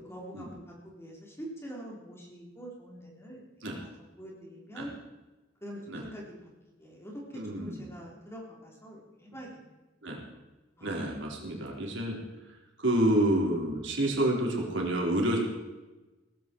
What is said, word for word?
거부감을 갖고 위해서 실제로 한번 모시고 좋은 데를 이렇게 네. 가서 보여드리면 네. 그러면 좀 네. 생각이 바뀌게 요렇게 쪼끔 음. 제가 들어가 봐서 이렇게 해 봐야겠네요. 네. 네 아. 맞습니다. 이제 그 시설도 좋거니와 의료